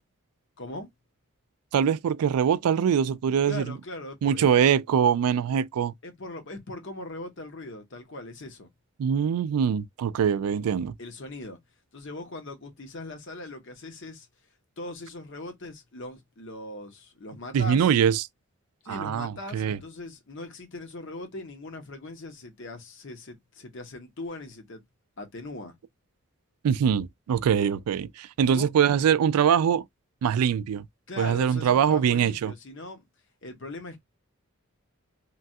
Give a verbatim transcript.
¿Cómo? Tal vez porque rebota el ruido, se podría decir. Claro, claro, es por, es Mucho por, eco, menos eco. es por, lo- es por cómo rebota el ruido, tal cual, es eso. Ujú, ok, ok, entiendo. El sonido. Entonces vos cuando acustizás la sala lo que haces es todos esos rebotes los, los, los matás. Disminuyes. Sí, los Ah, ok. matás, entonces no existen esos rebotes y ninguna frecuencia se te, hace, se, se te acentúa ni se te atenúa. Ujú, ok, ok. Y Entonces vos, puedes hacer un trabajo más limpio. Puedes claro, hacer un entonces hacer un trabajo trabajo bien limpio. hecho. Si no, el problema es